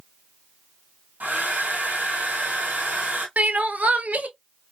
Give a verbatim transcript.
They don't love me.